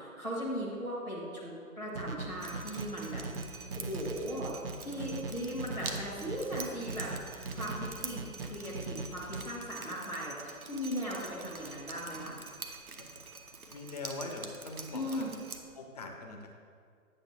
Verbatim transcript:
เขาจะมีพวกเป็นชุดประจำชาติที่มันแบบโอ้โหที่ที่มันแบบแฟนซีแฟนซีแบบความคิดที่ครีเอทีฟความคิดสร้างสรรค์มากมายที่มีแนวจะไปทำอย่างนั้นได้ไหมคะมีแนวไว้เดี๋ยวก็ต้องบอกว่าโอกาสกำลังจะ